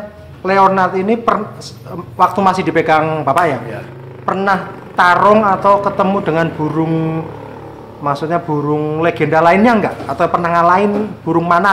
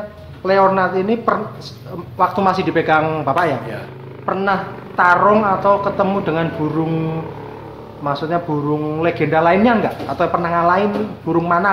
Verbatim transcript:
Leonard ini per, waktu masih dipegang Bapak ya, ya, pernah tarung atau ketemu dengan burung, maksudnya burung legenda lainnya enggak? Atau pernah ngalahin burung mana?